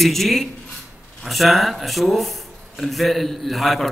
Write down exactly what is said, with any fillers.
سي جي عشان اشوف الهايبر